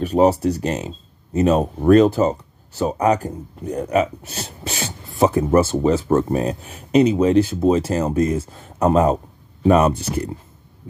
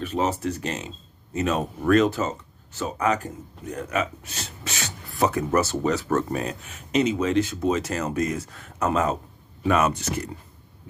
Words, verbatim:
lost this game. You know, real talk. So I can, yeah, I, fucking Russell Westbrook, man. Anyway, this your boy Town Biz. I'm out. Nah, I'm just kidding.